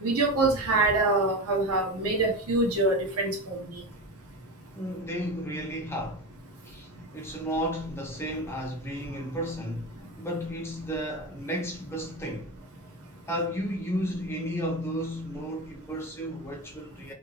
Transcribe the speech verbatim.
Video calls had uh, have, have made a huge uh, difference for me. Mm, they really have. It's not the same as being in person, but it's the next best thing. Have you used any of those more immersive virtual reality